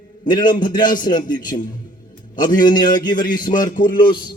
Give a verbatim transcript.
Niranam ഭദ്രാസനാധ്യക്ഷൻ Abhimanya Geevarghese Mar Coorilos